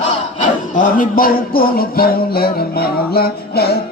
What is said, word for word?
আমি বউ কোন ফুলের মালা